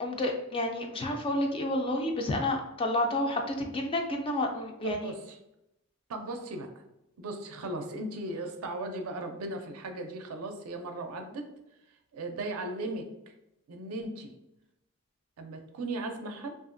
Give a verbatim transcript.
قُمت يعني مش عارفة أقول لِك إيه والله، بس أنا طلّعتها وحطيت الجبنة، الجبنة ما م طب يعني بُصّي، طب بُصّي بقى، بُصّي خلاص أنتِ استعوضي بقى ربنا في الحاجة دي خلاص هي مرّة وعدِّت، آآ ده يعلّمِك إن أنتِ أمّا تكوني عازمة حد